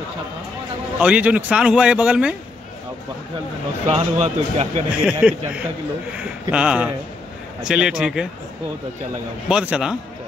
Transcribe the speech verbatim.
अच्छा था। और ये जो नुकसान हुआ है बगल में, अब बगल में नुकसान हुआ तो क्या करेंगे, यहाँ की जनता के लोग। हाँ चलिए ठीक है, बहुत अच्छा लगा, बहुत अच्छा था।